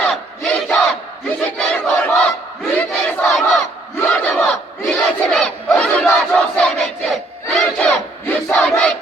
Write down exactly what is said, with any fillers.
Küçükleri korumak, büyükleri saymak, yurdumu, milletimi özümden çok sevmektir. Ülkem, yükselmek,